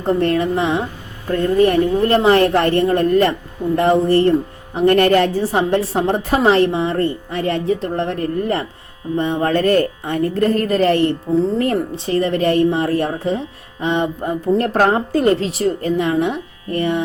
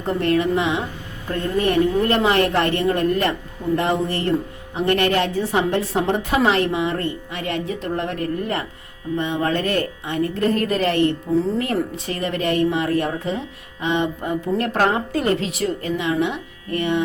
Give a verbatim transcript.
ഒക്കെ വേണമെന്ന പ്രകൃതി അനുകൂലമായ കാര്യങ്ങളെല്ലാം ഉണ്ടാവുകയും അങ്ങനെ രാജ്യം സമ്പൽ സമൃദ്ധമായി മാറി ആ രാജ്യത്തുള്ളവരെല്ലാം വളരെ അനുഗ്രഹീതരായി പുണ്യം ചെയ്തവരായി മാറി അവർക്ക് പുണ്യപ്രാപ്തി ലഭിച്ചു എന്നാണ്